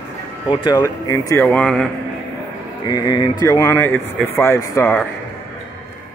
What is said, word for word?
hotel in Tijuana. In Tijuana, it's a five star.